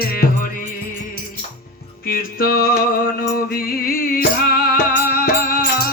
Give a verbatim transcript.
Hari কীর্তন Bihar.